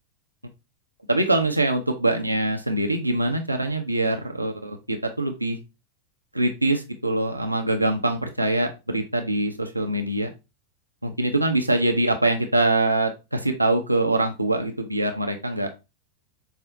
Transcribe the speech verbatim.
Tapi kalau misalnya untuk Mbaknya sendiri gimana caranya biar, eee, kita tuh lebih kritis gitu loh sama gak gampang percaya berita di sosial media? Mungkin itu kan bisa jadi apa yang kita kasih tahu ke orang tua gitu biar mereka nggak